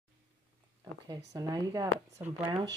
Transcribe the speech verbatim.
Okay, so now you got some brown